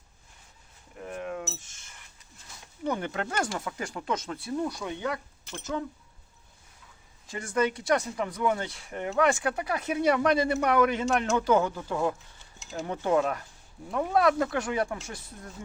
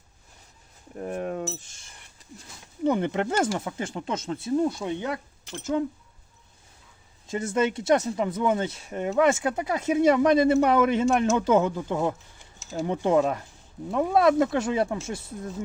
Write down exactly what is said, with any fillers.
е, ну не приблизно, фактично точну ціну, що і як, по чому. Через деякий час він там дзвонить: Васька, така херня, в мене немає оригінального того до того мотора. Ну ладно, кажу, я там щось